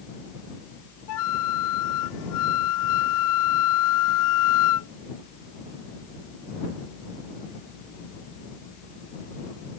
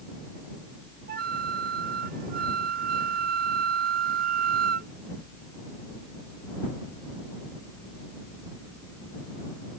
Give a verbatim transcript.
(no speech)